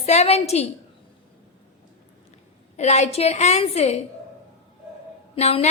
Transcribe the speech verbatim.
seventy. Write your answer. Now